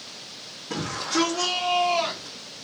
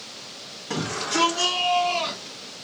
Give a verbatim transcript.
(no speech)